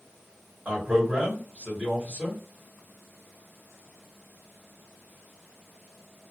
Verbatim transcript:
Our program, said the officer.